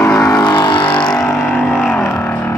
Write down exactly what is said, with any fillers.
(no speech)